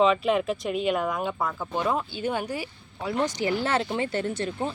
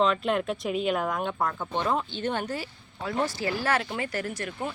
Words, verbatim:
பாட்டில் இருக்க செடிகளை தாங்க பார்க்க போகிறோம். இது வந்து ஆல்மோஸ்ட் எல்லாருக்குமே தெரிஞ்சிருக்கும்.